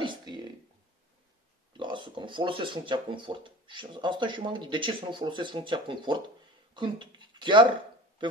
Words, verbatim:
E, lasă că nu folosesc funcția confort. Și asta și m-am gândit. De ce să nu folosesc funcția confort când chiar